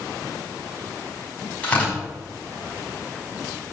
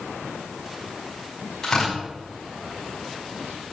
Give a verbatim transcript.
(no speech)